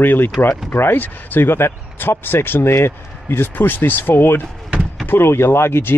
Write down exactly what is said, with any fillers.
really great, great. So you've got that top section there. You just push this forward, put all your luggage